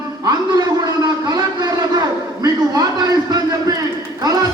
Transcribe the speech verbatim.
అందులో కూడా నా కళాకారులకు మీకు వాటా ఇస్తానని చెప్పి కళా